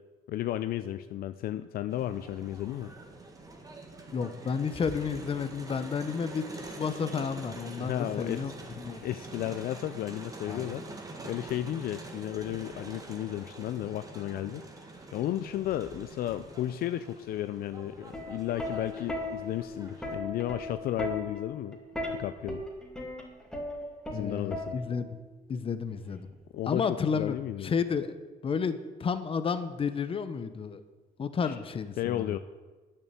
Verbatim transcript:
Öyle bir anime izlemiştim ben. Sen sende var mı hiç anime izledin mi? Yok ben hiç anime izlemedim. Ben de anime bir Tsubasa falan var. Ondan da seviyorum. Es, eskilerden her tabii anime seviyorlar. Öyle şey deyince yine böyle bir anime filmi izlemiştim ben de o aklıma geldi. Ya onun dışında mesela polisiye de çok severim yani. İlla ki belki izlemişsindir. Emin değilim ama Shutter Island'ı izledin mi? DiCaprio'nun. Zindan Adası. İzledim. İzledim izledim. O ama hatırlamıyorum. Şeydi böyle tam adam deliriyor muydu? O tarz bir şeydi. Şey oluyor.